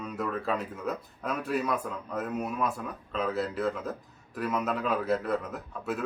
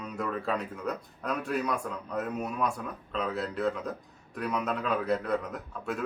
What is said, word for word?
ഇതോടെ കാണിക്കുന്നത്. അത് നമ്മൾ ത്രീ മാസമാണ്, അതായത് മൂന്ന് മാസമാണ് കളർ ഗ്യാരണ്ടി വരുന്നത്, ത്രീ മന്താണ് കളർ ഗ്യാരണ്ടി വരുന്നത്. അപ്പോൾ ഇത്